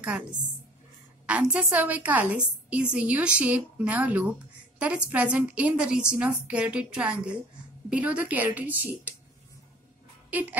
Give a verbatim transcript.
cervicalis. Ansa cervicalis is a U-shaped nerve loop that is present in the region of carotid triangle below the carotid sheath. It